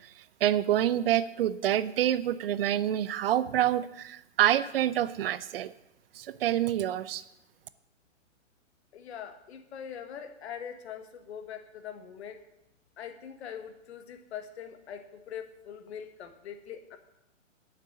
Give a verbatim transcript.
And going back to that day would remind me how proud I felt of myself. So tell me yours. Yeah, if I ever had a chance to go back to the moment, I think I would choose the first time I cooked a full meal completely